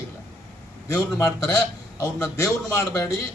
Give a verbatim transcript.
ಇಲ್ಲ. ದೇವ್ರನ್ನ ಮಾಡ್ತಾರೆ, ಅವ್ರನ್ನ ದೇವ್ರನ್ನ ಮಾಡಬೇಡಿ,